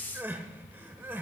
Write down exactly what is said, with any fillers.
(no speech)